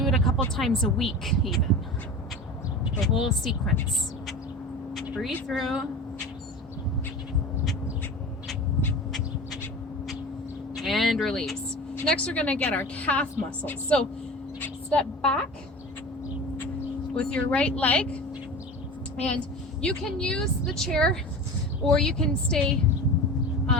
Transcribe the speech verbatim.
Do it a couple times a week even. The whole sequence. Breathe through. And release. Next we're going to get our calf muscles. So step back with your right leg, and you can use the chair or you can stay